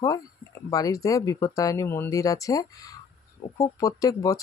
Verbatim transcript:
দেখো বাড়িতে বিপত্তারিণী মন্দির আছে। খুব প্রত্যেক বছর